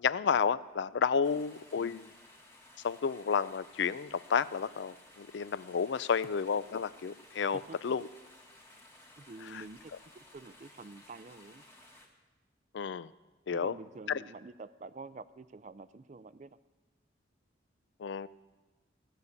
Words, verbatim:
nhấn vào á là nó đau, ôi, xong cứ một lần mà chuyển động tác là bắt đầu đi nằm ngủ mà xoay người qua nó là kiểu eo tịch luôn. Mình thích hơn một cái phần tay đó rồi. Ừ, hiểu. Bình thường bạn đi tập bạn có gặp cái trường hợp nào chấn thương bạn biết không? Ừ.